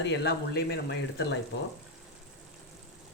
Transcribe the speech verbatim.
எல்லா முள்ளையுமே நம்ம எடுத்துடலாம் இப்போது.